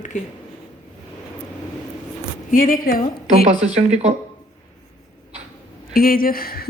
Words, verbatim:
ये देख रहे हो तुम, परसिस्टेंट की कॉल, ये जो